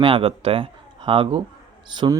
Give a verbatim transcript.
ಆಗುತ್ತೆ ಹಾಗೂ ಸುಣ್ಣ